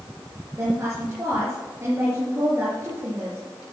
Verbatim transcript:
then passing twice and making hold up two fingers.